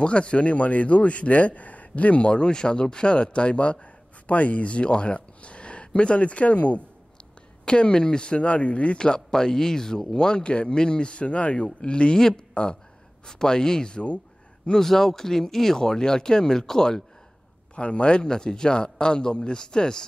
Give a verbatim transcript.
vokazzjoni ma ngħidulux le li mmorru nxandru b'xara tajba f'pajjiżi oħra. Meta nitkellmu kemm minn missjonarju li jitlaq pajjiżu u anke minn missjonarju li jibqa' f'pajjiżu, nużaw kliem ieħor li għalkemm il-koll bħalma għedna diġà għandhom l-istess